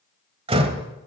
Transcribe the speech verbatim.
(no speech)